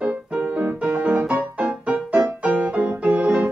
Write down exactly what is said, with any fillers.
(no speech)